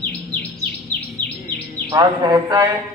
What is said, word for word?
आज सहसा है